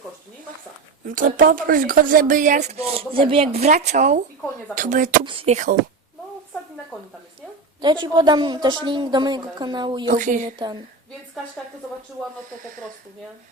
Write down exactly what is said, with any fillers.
No to poproś go, żeby, jak, żeby jak wracał, to by tu przyjechał. No, wsadni na koni tam jest, nie? Ja ci podam też link do mojego kanału i ogólnie ten. Więc Kaśka jak to zobaczyła, no to po prostu, nie?